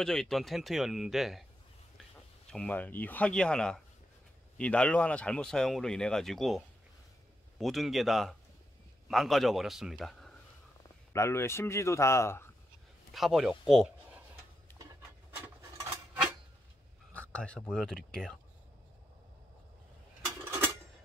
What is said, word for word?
펴져 있던 텐트였는데 정말 이 화기 하나, 이 난로 하나 잘못 사용으로 인해 가지고 모든 게 다 망가져 버렸습니다. 난로의 심지도 다 타버렸고, 가까이서 보여드릴게요.